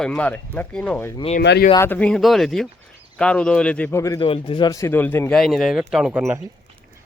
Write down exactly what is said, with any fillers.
મારે નક્કી ન હોય. મેં મારી આ તો ભીંસ દો લીધી, કારું દો લીધી, ભગરી દો લીધી, જર્સી દો લીધી, ગાયની દાય વેકટાણું કરી નાખી.